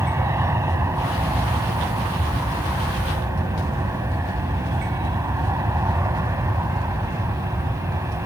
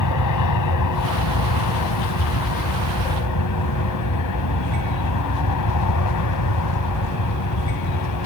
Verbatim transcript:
(no speech)